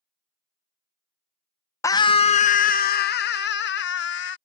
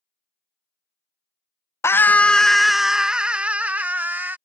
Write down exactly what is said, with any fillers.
(no speech)